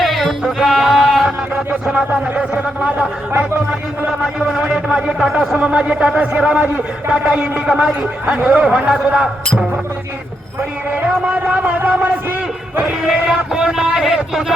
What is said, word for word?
माझा नगरसेवक माझा बायको माझी मुलं माझी वनवडेत माझी टाटा सुमो माझी टाटा सिरा माझी टाटा इंडिका माझी आणि हिरो होंडा सुद्धा बरी वेळा माझा माझा मनसी बरी वेळा कोण आहे तुझा